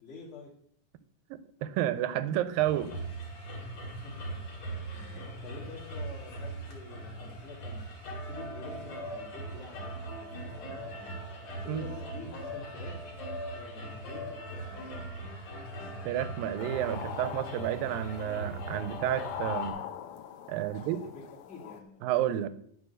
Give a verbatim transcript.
ليه طيب؟ حدوته تخوف. طب انت لسه خدت امثله تانيه؟ سيبك بروسيا او بورتو لا عادي، مم. بروسيا دي احسن فراخ آه، مشويه في العالم. فراخ مقلية أنا أكلتها في مصر بعيدا عن عن بتاعة آه، البيت. البيك اكيد يعني. هقول لك.